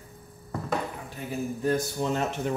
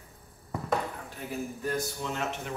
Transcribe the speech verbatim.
I'm taking this one out to the